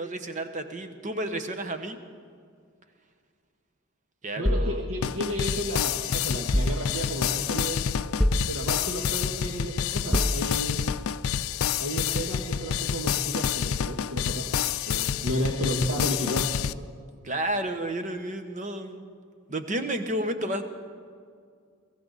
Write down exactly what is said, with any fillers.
No traicionarte a ti, tú me traicionas a mí. Yeah. Bueno, ¿quién tiene eso la guerra fría como la parte de los juegos tienen estas cosas? Hay un tema que es así como no era esto lo que estaba manipulado. Claro, yo no, no, no entiendo en qué momento va.